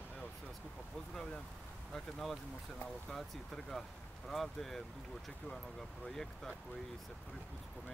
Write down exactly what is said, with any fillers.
Evo, sve skupa pozdravljam. Dakle, nalazimo se na lokaciji Trga Pravde, dugo očekivanog projekta koji se prvi put spomenuo